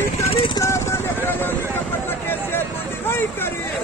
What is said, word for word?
వైఖరి